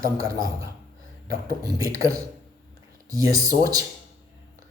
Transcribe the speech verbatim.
ख़त्म करना होगा। डॉक्टर अम्बेडकर की ये सोच